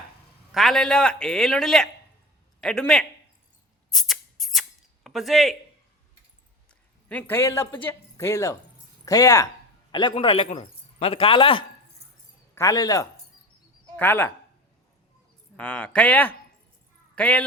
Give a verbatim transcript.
ಕಾಲೆಲ್ಲವ ಏನು ನೋಡಿಲ್ಲ ಎಡುಮೆ ಅಪ್ಪಜಿ ನೀನು ಕೈ ಎಲ್ಲ ಅಪ್ಪಜಿ ಕೈ ಇಲ್ಲವ ಕೈಯ ಅಲ್ಲೇ ಕುಂಡ್ರ ಅಲ್ಲೇ ಕುಂಡ್ರ ಮತ್ತು ಕಾಲ ಕಾಲಿಲ್ಲವ ಕಾಲ ಹಾಂ ಕೈಯ ಕೈಯೆಲ್ಲ